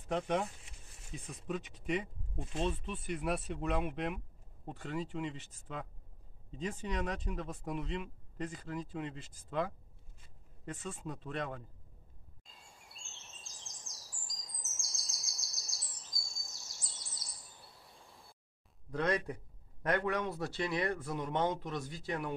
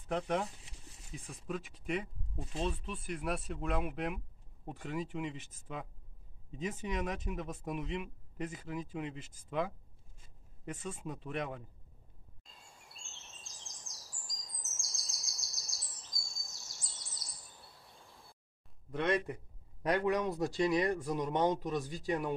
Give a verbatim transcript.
местата и с пръчките от лозето се изнася голям обем от хранителни вещества. Единственият начин да възстановим тези хранителни вещества е с наторяване. Здравейте! Най-голямо значение за нормалното развитие на